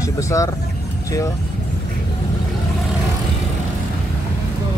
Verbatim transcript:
Si besar, kecil.